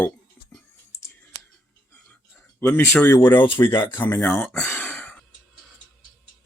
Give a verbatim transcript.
Let me show you what else we got coming out.